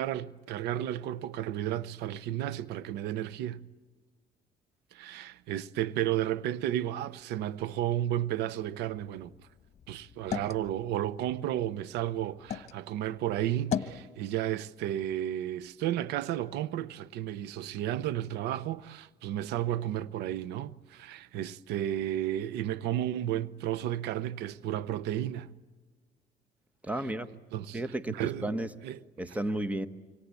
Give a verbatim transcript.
al cargarle al cuerpo carbohidratos para el gimnasio, para que me dé energía. Este, pero de repente digo, ah, pues se me antojó un buen pedazo de carne, bueno, pues agarro lo- o lo compro o me salgo a comer por ahí y ya este, si estoy en la casa lo compro y pues aquí me guiso. Si ando en el trabajo, pues me salgo a comer por ahí, ¿no? Este, y me como un buen trozo de carne que es pura proteína. Ah, mira, Entonces, fíjate que tus planes eh, están muy bien.